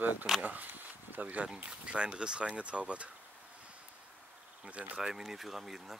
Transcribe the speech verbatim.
Und ja, jetzt habe ich halt einen kleinen Riss reingezaubert mit den drei Mini-Pyramiden. Ne?